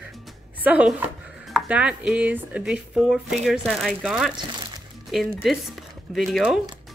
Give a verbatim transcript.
So that is the four figures that I got in this video.